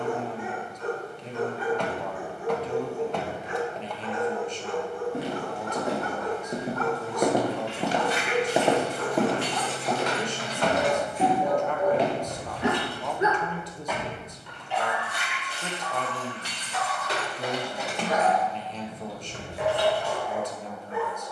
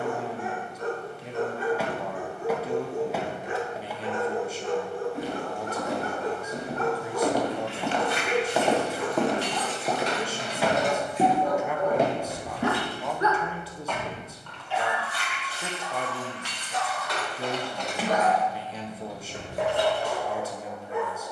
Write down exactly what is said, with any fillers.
Give them a bar, dill, and a handful of sugar, all together. Grease and additional sides, trap and stock. While returning to the States, strip five onions, dill, and a handful of sugar, all together.